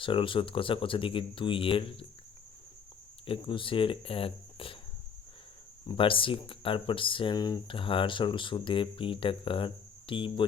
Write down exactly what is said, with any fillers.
সরল সুদ কষা কষা দিকে দুইয়ের একুশের এক বার্ষিক আর পার্সেন্ট হার সরল সুদে পি টাকা টি